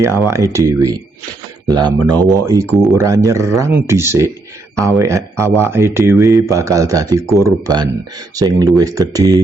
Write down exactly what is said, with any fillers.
awake dhewe. Lah menawa iku ora nyerang dhisik, awake dhewe bakal dadi korban sing luwih gedhe